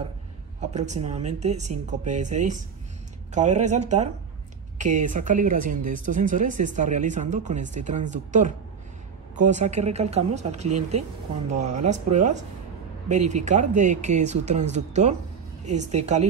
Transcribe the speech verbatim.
aproximadamente cinco P S I. Cabe resaltar que esa calibración de estos sensores se está realizando con este transductor, cosa que recalcamos al cliente cuando haga las pruebas, verificar de que su transductor esté calibrado